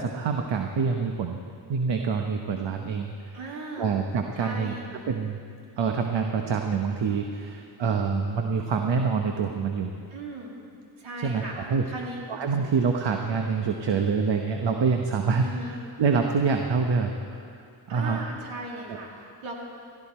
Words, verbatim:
สภาพอากาศก็ยังมีผลยิ่งในกรณีเปิดร้านเองแต่กลับกันเนี่ยถ้าเป็นเอ่อทำงานประจำเนี่ยบางทีเอ่อมันมีความแน่นอนในตัวของมันอยู่อืมใช่ใช่ไหมค่ะแต่ถ้าคราวนี้ต่อให้บางทีเราขาดงานอย่างฉุกเฉินหรืออะไรเงี้ยเราก็ยังสามารถได้รับทุกอย่างเท่าเดิมอาอาฮะใช่เลยค่ะแล้ว